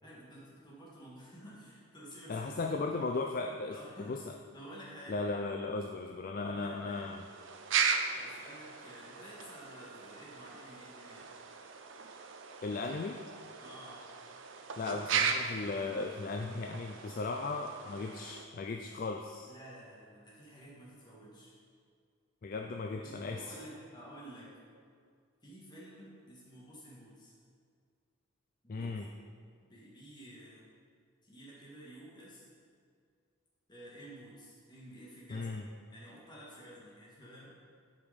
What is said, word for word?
حلو ده، انت كبرت الموضوع. بس انا حاسس ان انا كبرت الموضوع ف... ف- بص. لا طب اقول لك حاجه. لا لا لا، اصبر اصبر، انا انا انا اسالك، آه، انت ليه اصلا بدات تكبر عن انمي يعني وكده؟ الانمي. اه. لا بصراحه في ال- في الانمي يعني بصراحه ما جيتش ما جيتش خالص. لا لا لا لا، ده في حاجات ما تتفوتش. بجد ما جيتش، انا اقول اسف. لك اقول لك في فيلم اسمه بوس ان بوتس. بوتس. امم. بي بي آه، تقيله كده، يو اس آه، ان بوتس، إن- في الجزمه، امم. يعني قطه لابسه جزمه يعني، فاهم؟